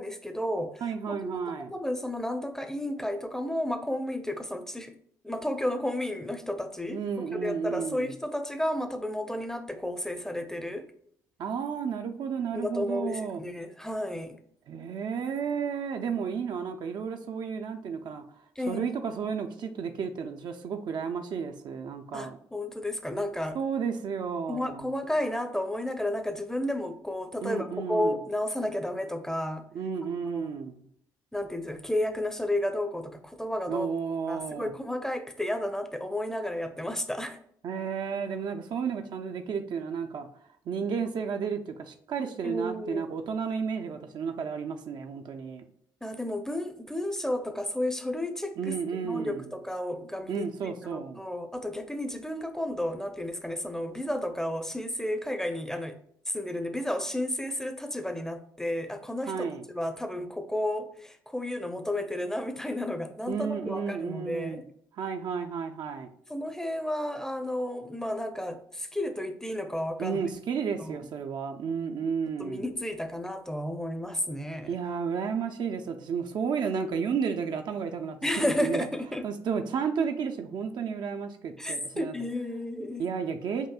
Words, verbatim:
ですけど、はいはいはい。多分そのなんとか委員会とかも、まあ、公務員というかその地、まあ、東京の公務員の人たち、うん東京でやったらそういううん人たちが、まあ、多分元になって構成されてるああ、なるほど、なるほんだと思うんですよど。ね。はい。ええでもいいのは、なんかいろいろそういう、なんていうのかな、書類とええかそういうのをきちっとできるっていうのは私はすごく羨ましいです。なんあ、か、本当ですか。なんか、そうですこま、よ。細かいなと思いながら、なんか自分でもこう、例えばうんここをうん。直さなきゃダメとか、うんうん。なんていうんですか、契約の書類がどうこうとか、言葉がおどうこうとか、すごい細お。かくて嫌だなって思いながらやってました。えー、でもなんかそういうのがちゃんとできるっていうのはなんか人間性が出るっていうかしっかりしてうるなっていうなんかん。大人のイメージが私の中でありますね、本当に。あ、でも文、文章とかそういう書類チェックすうんる能力とうん。かをが身にうん、そうついたのそと、あと逆に自分が今度、なんていうんですかね、そのビザとかを申請、海外にあの住んでるんで、ビザを申請する立場になって、あ、このう。人たちはい。は多分ここ、こういうの求めてるな、みたいなのがなんとなくうんうわかるのんうん。で、はいはいはいはい。その辺は、あの、まあなんか、スキルと言っていいのかはわかんうん、ないけスッキリですよ、ど、それは。うんちょっと身にうん。ついたかなとは思いますね。いやー、羨ましいです。私もそういうのなんか読んでるだけで頭が痛くなってくるんで、もう、そうちゃんとできる人が本当に羨ましくって、私なんいえて、いえいえいえ。やいや、芸